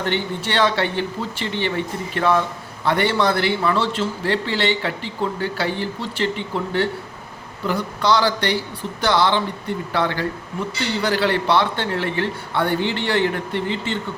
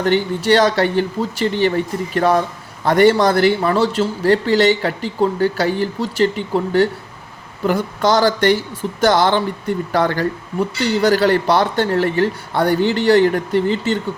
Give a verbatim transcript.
மாதிரி விஜயா கையில் பூச்செடியை வைத்திருக்கிறார். அதே மாதிரி மனோஜும் வேப்பிலை கட்டி கொண்டு கையில் பூச்செட்டி கொண்டு பிரகாரத்தை சுத்த ஆரம்பித்து விட்டார்கள். முத்து இவர்களை பார்த்த நிலையில் அதை வீடியோ எடுத்து வீட்டிற்கு